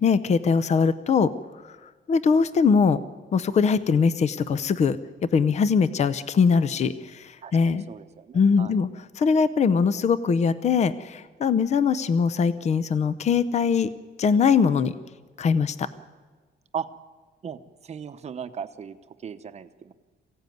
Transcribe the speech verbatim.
ね、携帯を触ると、ま、どうしても、もうそこで入ってるメッセージとかをすぐやっぱり見始めちゃうし、気になるし、確かにね。そうですよね。うん、はい。でも、それがやっぱりものすごく嫌で、だ目覚ましも最近その携帯じゃないものに変えました。あ、もう専用のなんかそういう時計じゃないですけど